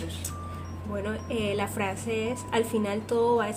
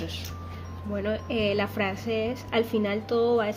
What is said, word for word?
Bueno, eh, la frase es: al final todo va a